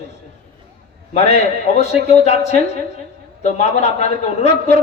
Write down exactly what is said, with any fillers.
মানে অবশ্যই কেউ যাচ্ছেন তো মা বোন আপনাদেরকে অনুরোধ করব